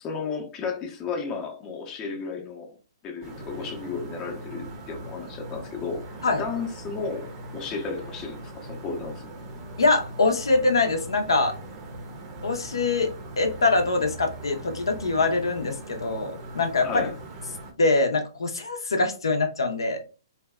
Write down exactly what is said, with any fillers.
そのピラティスは今もう教えるぐらいのレベルとかご職業になられてるっていうお話だったんですけど、はい、ダンスも教えたりとかしてるんですか、そのポールダンスも。いや、教えてないです。なんか教えたらどうですかって時々言われるんですけど、なんかやっぱり、はい、でなんかこうセンスが必要になっちゃうんで、